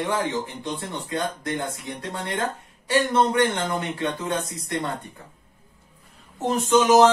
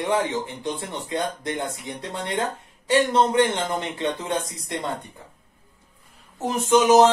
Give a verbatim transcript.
horario. Entonces nos queda de la siguiente manera el nombre en la nomenclatura sistemática. Un solo